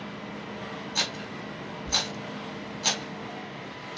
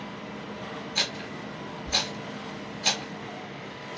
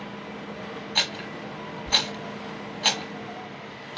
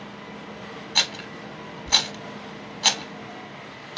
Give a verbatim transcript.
(no speech)